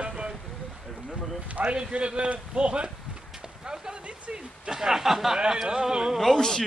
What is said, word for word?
Even nummeren. Eileen, kun je het uh, volgen? Nou, ik kan het niet zien. Kijk, nee, dat is goed. No shit.